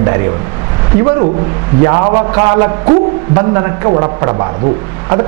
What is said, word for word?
ಇವರು ಯಾವ ಕಾಲಕ್ಕೂ ಬಂಧನಕ್ಕೆ ಒಳಪಡಬಾರದು.